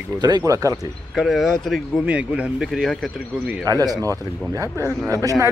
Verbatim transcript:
طريق ولا كارتي؟ طريق قوميه نقولها من بكري هكا طريق قوميه. علاش نوع طريق قوميه؟ باش